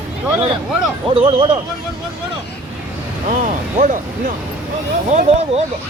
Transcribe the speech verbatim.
ಓಡು ಓಡು ಓಡು ಓಡು ಓಡು ಇನ್ನು ಹೋಗು ಹೋಗು ಹೋಗು